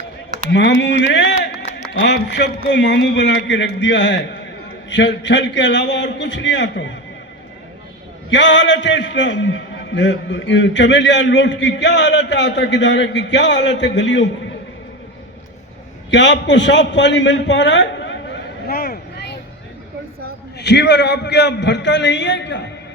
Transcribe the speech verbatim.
मामू ने आप सबको मामू बना के रख दिया है। छल, छल के अलावा और कुछ नहीं आता। क्या हालत है चमेलिया रोड की, क्या हालत है आता किदारा की, क्या हालत है गलियों की? क्या आपको साफ पानी मिल पा रहा है? सीवर आपके यहाँ भरता नहीं है क्या?